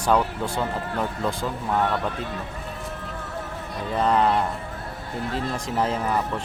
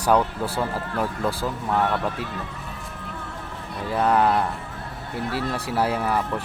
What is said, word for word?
South Luzon at North Luzon mga kapatid, no? Kaya hindi na sinayang ang